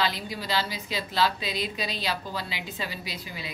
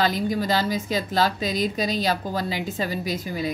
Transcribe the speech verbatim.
तालीम के मैदान में इसके इतलाक तहरीर करें, ये आपको एक सौ सत्तानवे पेज पे मिलेगा।